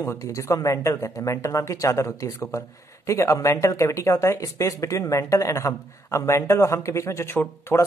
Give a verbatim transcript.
होती है जिसको हम मेंटल कहते हैं, मेंटल नाम की चादर होती है इसके ऊपर, ठीक है। अब मेंटल कैविटी क्या होता है, space between mental and hump. अब मेंटल और हम्प के बीच में जो थोड़ा